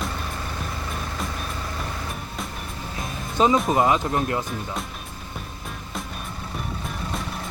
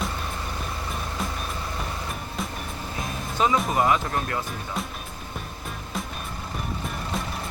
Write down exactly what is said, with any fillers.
선루프가 적용되었습니다.